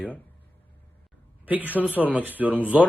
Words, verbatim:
Peki şunu sormak istiyorum. Zor